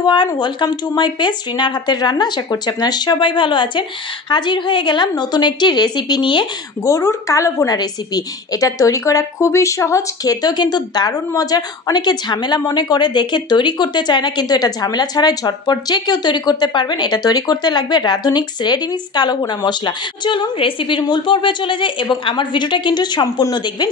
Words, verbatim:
Welcome to my page রিনার হাতের রান্না। আশা করছি আপনারা সবাই ভালো আছেন। হাজির হয়ে গেলাম নতুন একটি রেসিপি নিয়ে, গরুর কালো ভুনা রেসিপি। এটা তৈরি করা খুবই সহজ, খেতেও কিন্তু দারুণ মজার। অনেকে ঝামেলা মনে করে দেখে তৈরি করতে চায় না, কিন্তু এটা ঝামেলা ছাড়াই ঝটপট যে কেউ তৈরি করতে পারবেন। এটা তৈরি করতে লাগবে রাঁধুনিক্স রেডি মিক্স কালো ভুনা মশলা। চলুন রেসিপির মূল পর্বে চলে যাই এবং আমার ভিডিওটা কিন্তু সম্পূর্ণ দেখবেন।